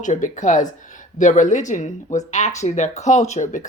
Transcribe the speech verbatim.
because their religion was actually their culture, because